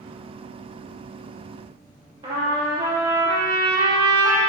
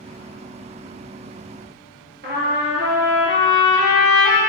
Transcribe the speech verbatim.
(no speech)